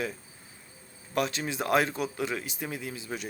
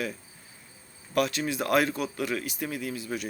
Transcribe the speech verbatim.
bahçemizde ayrık otları, istemediğimiz böcek